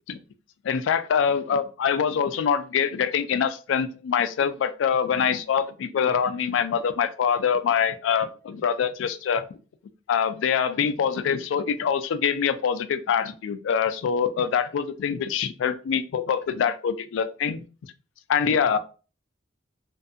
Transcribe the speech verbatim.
In fact, uh, uh, I was also not get, getting enough strength myself. But uh, when I saw the people around me, my mother, my father, my uh, brother, just uh, uh, they are being positive, so it also gave me a positive attitude. Uh, so uh, that was the thing which helped me cope up with that particular thing. And yeah,